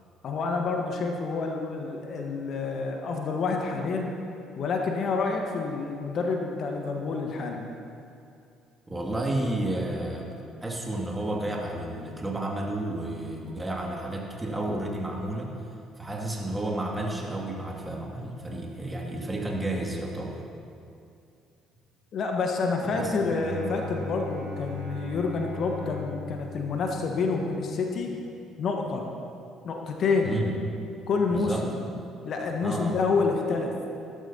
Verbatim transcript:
هو انا برضه شايفه هو افضل واحد حاليا، ولكن ايه رايك في المدرب بتاع ليفربول الحالي؟ والله آه، حاسه ان هو جاي على اللي كلوب عمله، وجاي على حاجات كتير قوي اوريدي معموله. فحاسس ان هو ما عملش قوي مع الف- مع الفريق، يعني الفريق كان جاهز يعتبر. لا بس انا فاكر فاكر برضه كان يورجن كلوب كان كانت المنافسه بينه وبين السيتي نقطه نقطتين امم كل موسم. بالظبط. لا الموسم ده اه هو اللي اختلف.